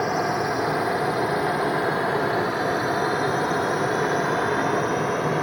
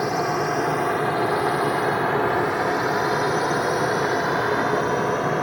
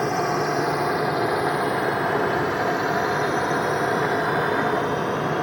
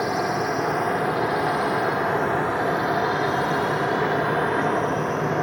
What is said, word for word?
(no speech)